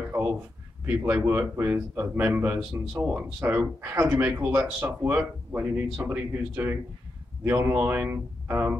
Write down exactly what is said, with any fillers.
of people they work with, of members and so on. So how do you make all that stuff work when you need somebody who's doing the online um,